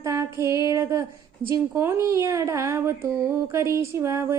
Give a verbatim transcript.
खेळ ग जिंकोनी डाव तू करी शिवावर